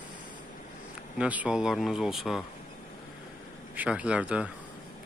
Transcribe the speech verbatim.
Nə suallarınız olsa şərhlərdə